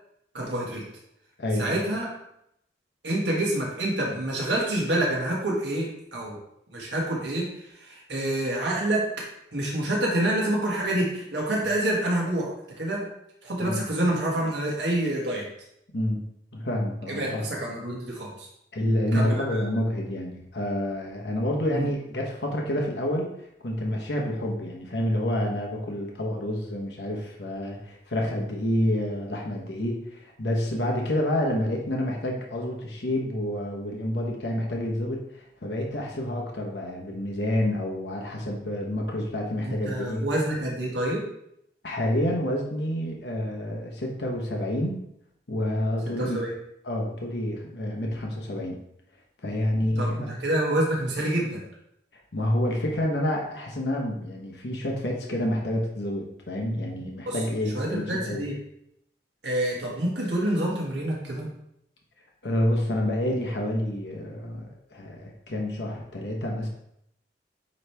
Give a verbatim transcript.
كربوهيدرات. أيوه. ساعتها أنت جسمك أنت ما شغّلتش بالك أنا هاكل إيه أو مش هاكل إيه، آآ عقلك مش مشتت إن أنا لازم آكل الحاجة دي، لو كلت أزيد أنا هاجوع، أنت كده تحط نفسك إمم. في زون مش عارف أعمل أي diet. إمم، فاهمك آه، ابعد نفسك عن الroute دي خالص. ال الموضوع كمّل. ده مُجهِد يعني. آآ أنا برضه إمم. يعني جات في فترة كده في الأول كنت ممشّيها بالحُب يعني فاهم، اللي هو أنا باكل طبق رُز مش عارف آه، فراخ قد إيه، لحمة قد إيه، بس بعد كده بقى لمّا لقيت إن أنا محتاج أضبط الshape و والinbody بتاعي محتاج يتضبط، فبقيت أحسبها أكتر بقى بالميزان أو على حسب الmacros بتاعتي محتاجة قد أنت إيه. وزنك قد إيه طيب؟ حاليًا وزني آآ ستة وسبعين وطولي ستة وسبعين. آه، طولي آآ متر خمسة وسبعين فيعني طب ده كده وزنك مثالي جدًا. ما هو الفكرة إن أنا حاسس إن أنا م يعني في شوية fats كده محتاجة تتضبط فاهم، يعني محتاج بُص، إيه شوية يتضبطوا الfats أوي. دي آآ طب ممكن تقول لي نظام تمرينك كده؟ آآ بُص أنا بقى لي حوالي آآ كام شهر، تلاتة مثلًا